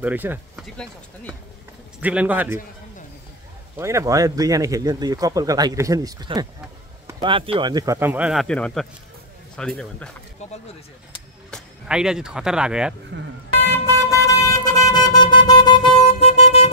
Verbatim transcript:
रहेछ zip line कहाँ थियो होइन भयो दुईजना खेल्यो नि त यो कपालको लागि रहेछ नि स्कुल राति हो भने चाहिँ खत्तम भयो राति भने त सजिलै भयो नि त आइडिया चाहिँ खतर लाग्यो यार